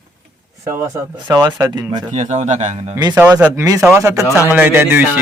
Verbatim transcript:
सव्वा सात सव्वा सात इंच. ठीक आहे, चौदा काय म्हणतो मी सव्वा सात मी सव्वा सातच चांगलं आहे त्या दिवशी.